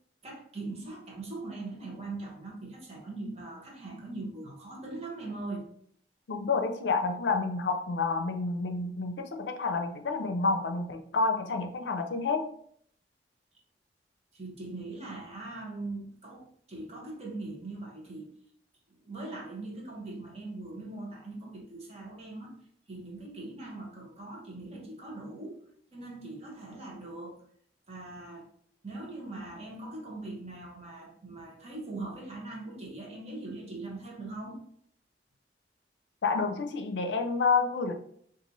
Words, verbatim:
Cách kiểm soát cảm xúc của em, cái này quan trọng đó, vì khách sạn có nhiều ờ, khách hàng có nhiều người họ khó tính lắm em ơi. Đúng rồi đấy chị ạ, nói chung là mình học ờ, mình mình mình tiếp xúc với khách hàng là mình phải rất là mềm mỏng và mình phải coi cái trải nghiệm khách hàng là trên hết. Thì chị nghĩ là à, có chị có cái kinh nghiệm như vậy thì với lại như cái công việc mà em vừa mới mô tả, những công việc từ xa của em á, thì những cái kỹ năng mà cần có chị nghĩ là chị có đủ, cho nên chị có thể làm được. Và nếu như mà em có cái công việc nào mà mà thấy phù hợp với khả năng của chị á, em giới thiệu cho chị làm thêm được không? Dạ được chứ chị, để em ờ, gửi